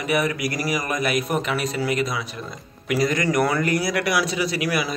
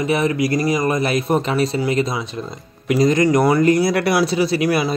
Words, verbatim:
അതിൻ്റെ ആ ഒരു ബിഗിനിങ്ങിലുള്ള ലൈഫൊക്കെയാണ് ഈ സിനിമയ്ക്ക് കാണിച്ചിരുന്നത്. പിന്നെ ഇതൊരു നോൺ ലീനിയർ ആയിട്ട് കാണിച്ചിരുന്ന സിനിമയാണ്.